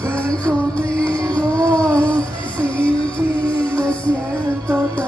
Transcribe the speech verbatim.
conmigo, sin ti me siento tan